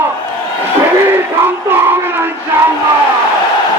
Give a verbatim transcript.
সেদিন জানতে হবে না ইনশাআল্লাহ।